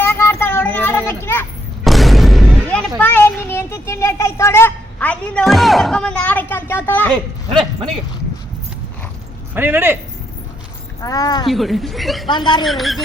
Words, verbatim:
ಏನಪ್ಪ ಎಲ್ಲಿ ನೀನು ಎಂತಿ ತಿಂಡಿ ಎಟ್ಟಾಯ್ತು ನೋಡು ಅಲ್ಲಿಂದ ಹೋಗಿ ಕರ್ಕೊಂಬಂದು ಆಡಕ್ಕೆ ಅಂತ ಹೇಳ್ತಾಳೆ ನಡೆ ಮನೆಗೆ ಮನೆಗೆ ನಡಿ ಬಂದಾರ